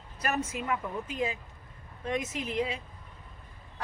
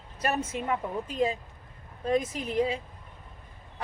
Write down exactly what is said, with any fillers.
चरम सीमा पर होती है, तो इसीलिए